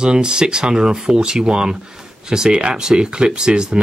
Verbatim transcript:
six hundred forty-one. You can see it absolutely eclipses the